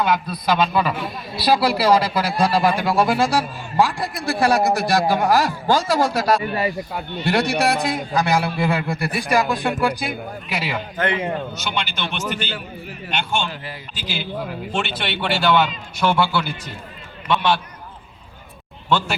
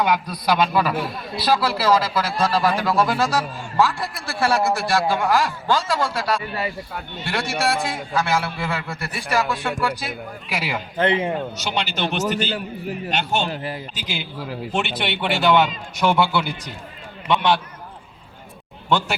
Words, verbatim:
আব্দুল সামান মন্ডল সকলকে অনেক অনেক ধন্যবাদ এবং অভিনন্দন। মাঠে কিন্তু খেলা কিন্তু জাকজমক বলতে বলতে বিরতিতে আছি। আমি আলমগীর ভাইয়ের প্রতি দৃষ্টি আকর্ষণ করছি। ক্যারিয়ন সম্মানিত উপস্থিতি, এখন থেকে পরিচয় করে দেওয়ার সৌভাগ্য নিচ্ছি মোহাম্মদ